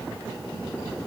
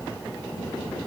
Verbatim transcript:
(no speech)